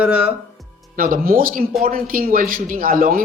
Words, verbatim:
Now the most important thing while shooting a long